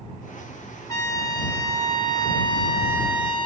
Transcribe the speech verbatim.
(no speech)